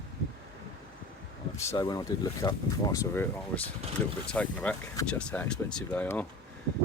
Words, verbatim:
I have to say, when I did look up the price of it, I was a little bit taken aback just how expensive they are.